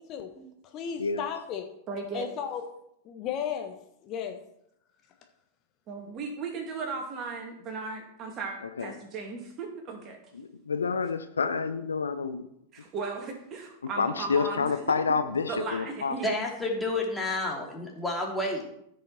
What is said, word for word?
to. Please yeah. stop it. Break it. And so, yes, yes. We we can do it offline, Bernard. I'm sorry, okay. Pastor James. Okay. Bernard is fine. You know, I don't. Well, I'm, I'm still I'm trying to fight off Bishop. Pastor, do it now. Why wait?